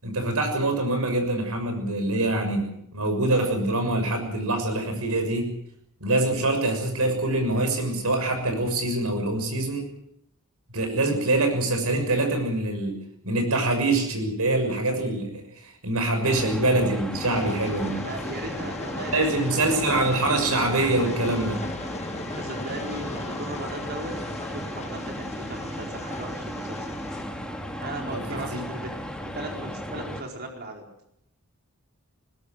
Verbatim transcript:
انت فتحت نقطة مهمة جدا يا محمد، اللي هي يعني موجودة في الدراما لحد اللحظة اللي احنا فيها دي. لازم شرط اساسي تلاقي في كل المواسم، سواء حتى الاوف سيزون او الاون سيزون، لازم تلاقي لك مسلسلين ثلاثة من ال... من التحابيش، اللي هي الحاجات ال- المحبشة البلدي الشعبي الحلو ده. يا ريت لازم مسلسل عن الحارة الشعبية والكلام ده. صدقني كورونا اتجوز وحتى نتفليكس بتنزل حاجة واحدة في المسلسل. انا ما اتفرجتش ثلاث ثلاث مسلسلات بالعدد.